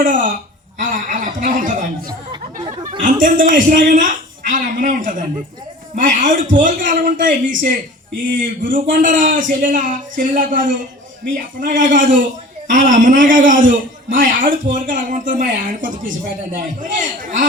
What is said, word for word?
వాళ్ళ అప్పన ఉంటుందండి. అంతెంత వయసు రాగానా వాళ్ళ అమ్మన ఉంటుందండి. మా ఆవిడ పోలికలు అలా ఉంటాయి. మీ ఈ గురుకొండర చెల్లెల చెల్లెలా కాదు, మీ అప్పనాగా కాదు, వాళ్ళ అమ్మనాగా కాదు, మా ఆవిడ పోలికలు అలా ఉంటుంది. మా ఆవిడ కొత్త పిసిపెట్టండి.